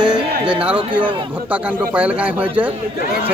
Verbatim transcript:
যে নারকীয় হত্যাকাণ্ড পায়েলগাঁয়ে হয়েছে